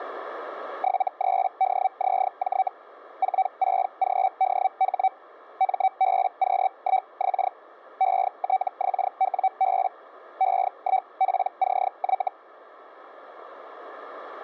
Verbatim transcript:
(no speech)